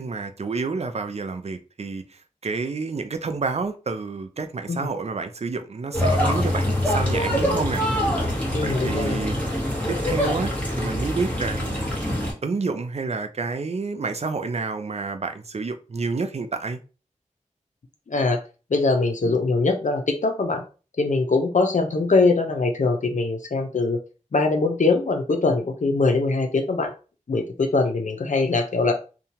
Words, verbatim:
Mà chủ yếu là vào giờ làm việc thì cái những cái thông báo từ các mạng xã Ừm. hội mà bạn sử dụng nó sẽ khiến cho bạn sao nhãng, đúng hông nè? Vậy thì tiếp theo á, thì mình muốn biết rằng ứng dụng hay là cái mạng xã hội nào mà bạn sử dụng nhiều nhất hiện tại? À, bây giờ mình sử dụng nhiều nhất đó là TikTok đó bạn. Thì mình cũng có xem thống kê đó là ngày thường thì mình xem từ ba đến bốn tiếng, còn cuối tuần thì có khi mười đến mười hai tiếng đó bạn. Bởi vì cuối tuần thì mình cứ hay là, kiểu là